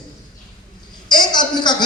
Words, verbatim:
एक आदमी का